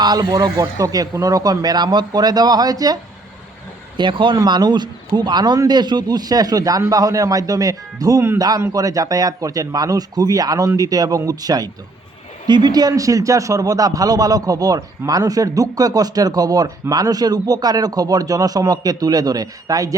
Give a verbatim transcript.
বিশাল বড় গর্তকে কোনো রকম মেরামত করে দেওয়া হয়েছে। এখন মানুষ খুব আনন্দে সুদ উচ্ছ্বাস ও যানবাহনের মাধ্যমে ধুমধাম করে যাতায়াত করছেন। মানুষ খুবই আনন্দিত এবং উৎসাহিত। টিভিটিএন শিলচর সর্বদা ভালো ভালো খবর, মানুষের দুঃখ কষ্টের খবর, মানুষের উপকারের খবর জনসমক্ষে তুলে ধরে। তাই